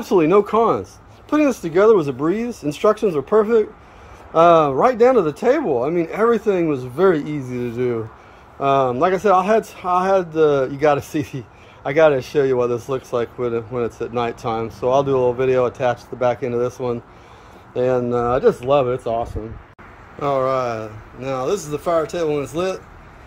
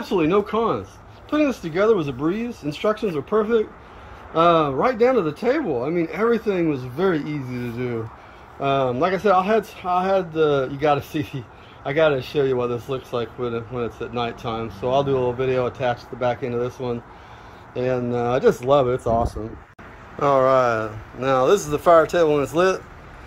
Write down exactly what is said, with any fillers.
Absolutely no cons. Putting this together was a breeze. Instructions were perfect. Uh, right down to the table. I mean, everything was very easy to do. Um, like I said, I had, I had the, you got to see, I got to show you what this looks like when, it, when it's at nighttime. So I'll do a little video attached to the back end of this one. And uh, I just love it. It's awesome. All right. Now, this is the fire table when it's lit.